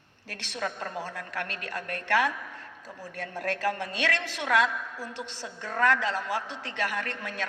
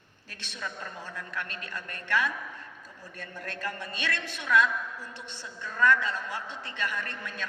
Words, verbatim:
Jadi surat permohonan kami diabaikan, kemudian mereka mengirim surat untuk segera dalam waktu tiga hari menyerahkan